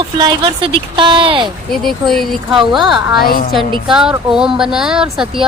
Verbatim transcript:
Flyover से दिखता है। ये देखो ये लिखा हुआ आई चंडिका और ओम बना है और सतिया